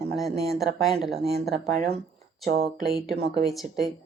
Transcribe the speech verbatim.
നമ്മൾ നേന്ത്രപ്പഴം ഉണ്ടല്ലോ, നേന്ത്രപ്പഴം ചോക്ലേറ്റും ഒക്കെ വെച്ചിട്ട്